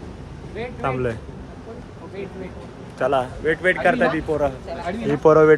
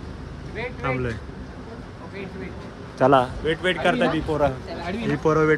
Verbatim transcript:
थांबलोय. चला weight weight करता ती पोरं ही पोरं वेट